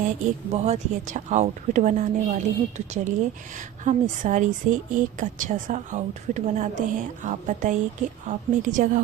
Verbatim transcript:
एक बहुत ही अच्छा आउटफिट बनाने वाली हूँ। तो चलिए हम इस साड़ी से एक अच्छा सा आउटफिट बनाते हैं। आप बताइए कि आप मेरी जगह